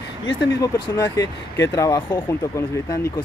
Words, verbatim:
Y este mismo personaje que trabajó junto con los británicos